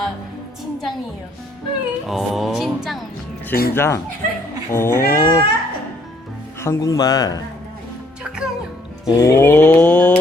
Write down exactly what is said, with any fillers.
아, 팀장이에요. 어. 진장. 진장? 오. 한국말. 조금요. 오.